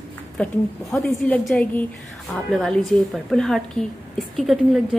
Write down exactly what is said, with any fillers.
Cutting बहुत easy लग जाएगी। आप लगा लीजिए पर्पल हार्ट की, इसकी कटिंग लग जाएगी।